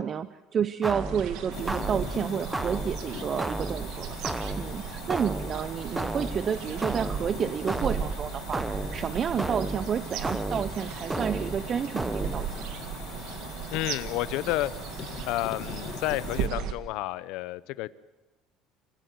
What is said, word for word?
可能就需要做一个比如说道歉或者和解的一个一个动作。嗯，那你呢？你你会觉得，比如说在和解的一个过程中的话，什么样的道歉或者怎样去道歉才算是一个真诚的一个道歉？嗯，我觉得，呃，在和解当中哈，呃，这个